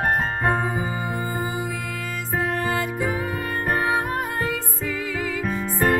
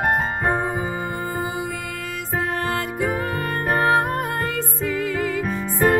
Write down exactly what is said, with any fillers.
(no speech)